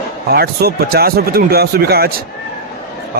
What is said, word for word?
आठ सौ पचास रुपये तो ऊँट आपसे बिका आज।